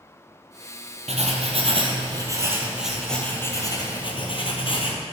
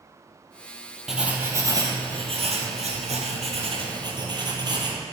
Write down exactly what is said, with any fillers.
(no speech)